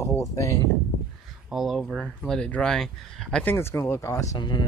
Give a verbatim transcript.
whole thing all over, let it dry. I think it's gonna look awesome.